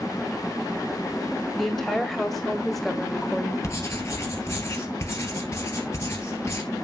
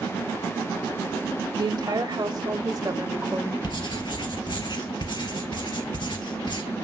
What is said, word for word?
The entire household was governed accordingly.